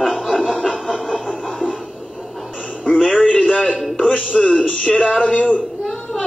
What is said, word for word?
Mary, did that push the shit out of you?